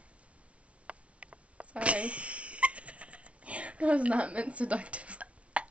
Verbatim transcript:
Sorry. That was not meant seductively.